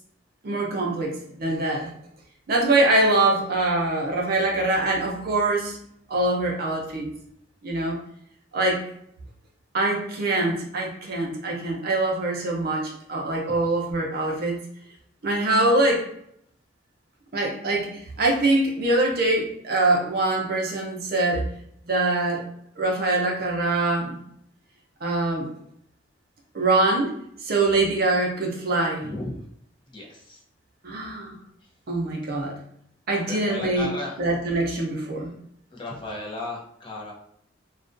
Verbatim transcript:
more complex than that. That's why I love uh, Rafaela Carrà, and of course all of her outfits. You know, like I can't, I can't, I can't. I love her so much. Uh, like all of her outfits, and how like like like I think the other day uh, one person said that Rafaela Carrà um, run so Lady Gaga could fly. Yes. Oh my god. I didn't Rafaela make Carrà, that connection before. Rafaela Cara.